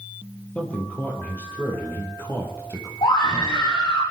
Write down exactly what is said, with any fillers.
Something caught in his throat and he coughed.